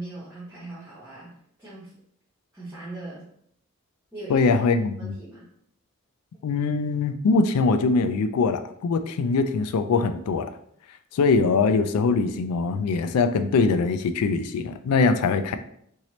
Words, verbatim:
没有安排好好啊，这样子很烦的。你有遇会呀会呀，过这种问题吗？嗯，目前我就没有遇过了，不过听就听说过很多了。所以哦，有时候旅行哦，你也是要跟对的人一起去旅行啊，那样才会开